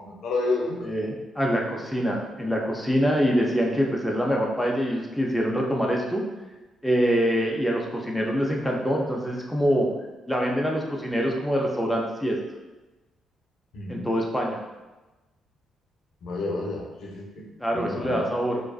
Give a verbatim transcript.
No lo digo. eh, a la cocina, en la cocina, y decían que pues era la mejor paella y ellos quisieron retomar esto, eh, y a los cocineros les encantó, entonces como la venden a los cocineros como de restaurantes y esto, en Mm. toda España. Vaya, vaya. Sí, sí, sí. Claro, eso le da sabor.